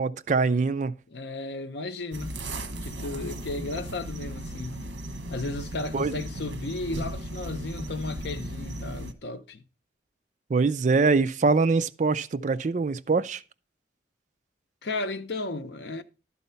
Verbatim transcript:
Moto caindo. É, imagina. Tipo, que é engraçado mesmo, assim. Às vezes os caras Pois, conseguem subir e lá no finalzinho toma uma quedinha, tá? Top. pois é, e falando em esporte, tu pratica algum esporte? Cara, então, é.